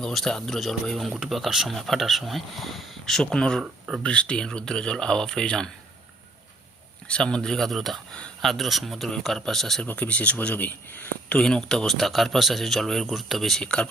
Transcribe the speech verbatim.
অবস্থায় আর্দ্র জলবায়ু এবং গুটি পাকার সময় ফাটার সময় শুকনোর বৃষ্টিহীন রুদ্রজল আবহাওয়া প্রয়োজন। সামুদ্রিক আর্দ্রতা আর্দ্র সমুদ্র কার্পাস চাষের পক্ষে বিশেষ উপযোগী। তুহিন মুক্ত অবস্থা কার্পাস চাষের জলবায়ুর গুরুত্ব বেশি।